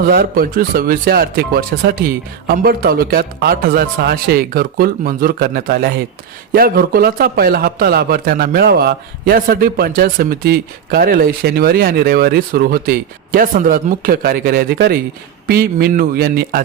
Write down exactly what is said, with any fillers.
हजार पंचवीस सव्वीस या आर्थिक वर्षासाठी अंबड तालुक्यात आठ हजार सहाशे घरकुल मंजूर करण्यात आले आहेत। या घरकुलाचा पहिला हप्ता लाभार्थ्यांना मिळावा यासाठी पंचायत समिती कार्यालय शनिवारी आणि रविवारी सुरू होते। या संदर्भात मुख्य कार्यकारी अधिकारी पी मिन्नू यांनी